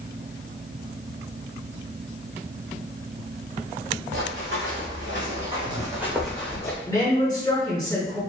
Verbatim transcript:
Men would struck him, said Corporal